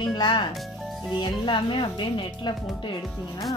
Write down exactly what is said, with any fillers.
சரிங்களா? இது எல்லாமே அப்படியே நெட்டில் போட்டு எடுத்தீங்கன்னா